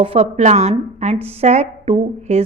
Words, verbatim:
of a plan and said to his